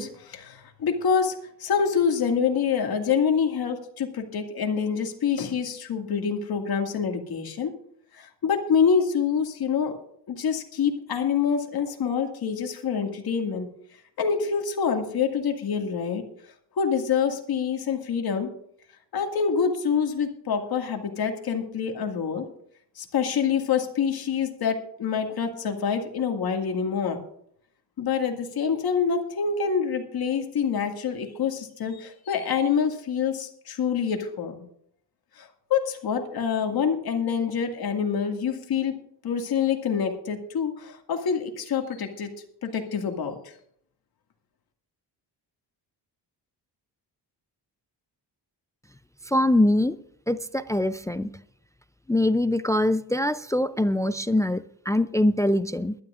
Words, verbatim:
because some zoos genuinely, uh, genuinely help to protect endangered species through breeding programs and education. But many zoos, you know, just keep animals in small cages for entertainment. And it feels so unfair to the real, right? Who deserve space and freedom. I think good zoos with proper habitats can play a role, especially for species that might not survive in a wild anymore. But at the same time, nothing can replace the natural ecosystem where animal feels truly at home. What's what uh, one endangered animal you feel personally connected to or feel extra protected protective about? For me, it's the elephant. Maybe because they are so emotional and intelligent.